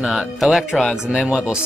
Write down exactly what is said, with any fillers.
not electrons, and then what they'll